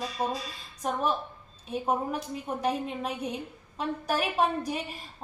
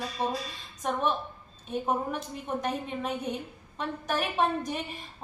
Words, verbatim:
करून सर्व हे करूनच मी कोणताही निर्णय घेईन. पण तरी पण जे